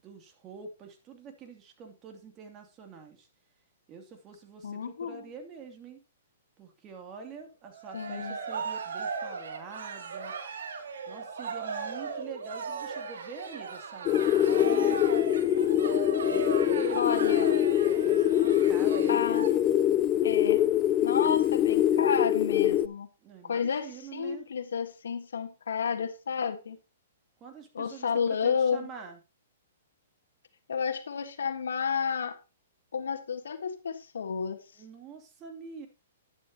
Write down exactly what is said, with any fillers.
dos roupas, tudo daqueles cantores internacionais. Eu, se eu fosse você, Uhum. procuraria mesmo, hein? Porque, olha, a sua festa Sim. seria bem falada. Nossa, seria muito legal. Você já chegou a ver, amiga, essa arte? Olha, Caro aí. ah, é, nossa, é bem caro mesmo. Não, Coisas imagino, né? simples assim são caras, sabe? Quantas O pessoas você pretende salão, chamar? eu acho que eu vou chamar umas duzentas pessoas. Nossa, amiga.